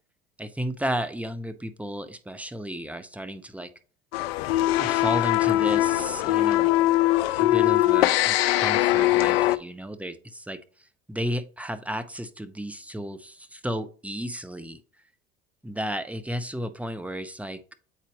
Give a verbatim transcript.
I think that younger people, especially, are starting to like fall into this, you know, a bit of a, a comfort level. You know, there it's like they have access to these tools so easily that it gets to a point where it's like